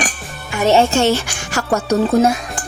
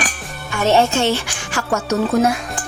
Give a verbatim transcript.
Ari ay kay hakwaton ko na.